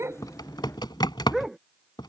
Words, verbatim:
(no speech)